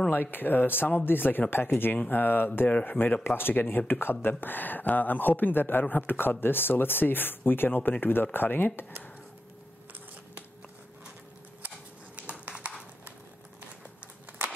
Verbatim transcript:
Like uh, some of these, like you know, packaging, uh, they're made of plastic and you have to cut them. Uh, I'm hoping that I don't have to cut this. So let's see if we can open it without cutting it.